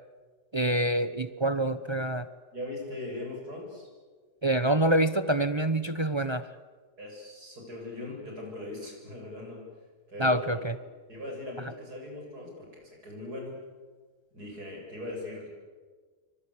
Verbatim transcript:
Eh, ¿y cuál otra? ¿Ya viste Game of Thrones? Eh, no, no la he visto, también me han dicho que es buena. Eso te iba a decir, yo, no- yo tampoco lo he visto, estoy revelando, Ah, ok, ok. pero te iba a decir, a menos Ajá. que sea Game of Thrones, porque sé que es muy buena, dije, te iba a decir,